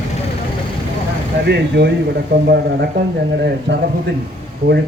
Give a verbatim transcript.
നവി ജോയി വടക്കമ്പാട് അടക്കം ഞങ്ങളുടെ ഷറഫുദ്ദീൻ കോഴി